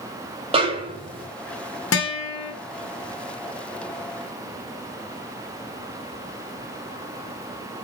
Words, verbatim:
(no speech)